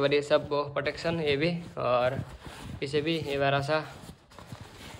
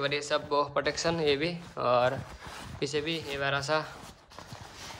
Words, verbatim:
और ये सबको प्रोटेक्शन ये भी और पीछे भी ये बड़ा सा